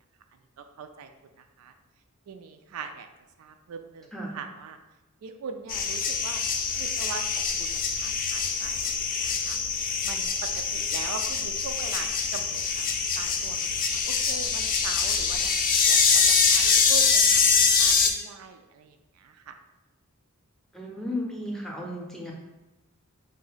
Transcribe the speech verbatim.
ค่ะอันนี้ก็เข้าใจคุณนะคะทีนี้ค่ะอยากจะทราบเพิ่มเติมค่ะค่ะว่าที่คุณเนี่ยรู้สึกว่ากิจวัตรของคุณมันขาดหายไปอะไรอย่างเงี้ยค่ะมันปกติแล้วอะคุณมีช่วงเวลาที่กำหนดแบบตายตัวไหมคะโอเควันเสาร์หรือวันอาทิตย์เนี่ยเราจะพาลูกๆไปหาคุณตาคุณยายหรืออะไรอย่างเงี้ยค่ะอืมมีค่ะเอาจริงๆอะ